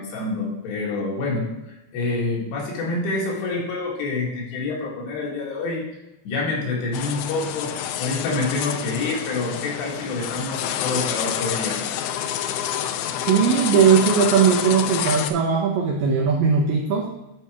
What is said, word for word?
Pensando, pero bueno, eh, básicamente eso fue el juego que te quería proponer el día de hoy. Ya me entretení un poco, ahorita me tengo que ir, pero ¿qué tal si lo dejamos todo para otro día? Sí, de hecho yo también tengo que entrar al trabajo porque tenía unos minuticos.